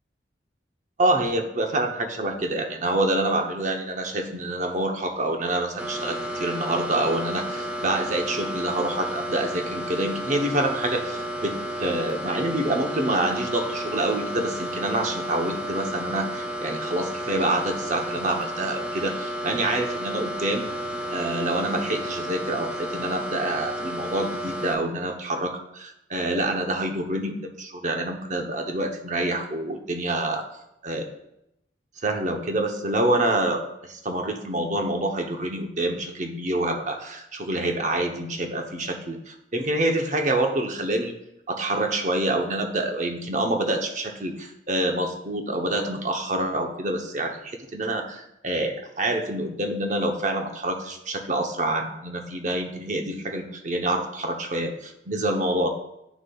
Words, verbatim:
آه، هي بتبقى فعلًا حاجة شبه كده، يعني أنا هو ده اللي أنا باعمله يعني إن أنا شايف إن أنا مُرهَق أو إن أنا مثلًا اشتغلت كتير النهارده أو إن أنا بقى زايد شغل، ده هاروح أ أبدأ أذاكر وكده، يمكن هي دي فعلًا حاجة بت مع إن بيبقى ممكن ما عنديش ضغط شغل أوي كده، بس يمكن أنا عشان اتعودت مثلًا إن أنا يعني خلاص كفاية بقى عدد الساعات اللي أنا عملتها أو كده، مع إني عارف إن أنا قدّام آآ لو أنا ما لحقتش أذاكر أو لحقت إن أنا أبدأ في الموضوع الجديد ده أو إن أنا اتحرّكت آآ لأ، أنا ده هيضرني قدّام في الشغل، يعني أنا ممكن أبقى دلوقتي مريّح والدنيا آآ سهلة وكده، بس لو أنا استمريت في الموضوع، الموضوع هيضرني قدّام بشكل كبير، وهابقى شغلي هيبقى عادي، مش هيبقى في شكل يمكن هي دي الحاجة برضه اللي خلّاني أتحرّك شوية، أو إن أنا أبدأ يمكن آه ما بدأتش بشكل آآ مضبوط، أو بدأت متأخر أو كده، بس يعني حتّة إن أنا آآ عارف إن قدّام إن أنا لو فعلًا ما اتحرّكتش بشكل أسرع عن اللي أنا فيه ده، يمكن هي دي الحاجة اللي مخلّياني أعرف أتحرّك شوية بالنسبة للموضوع ده.